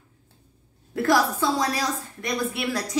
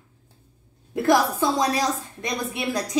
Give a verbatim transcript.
because of someone else they was giving attention